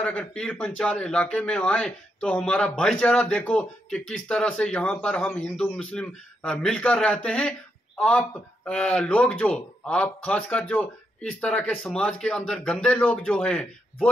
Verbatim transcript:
अगर पीर पंचाल इलाके में आए तो हमारा भाईचारा देखो कि किस तरह से यहाँ पर हम हिंदू मुस्लिम मिलकर रहते हैं। आप आ, लोग जो आप खासकर जो इस तरह के समाज के अंदर गंदे लोग जो हैं वो